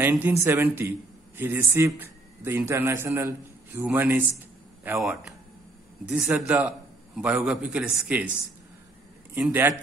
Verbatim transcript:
In nineteen seventy, he received the International Humanist Award. These are the biographical sketches. In that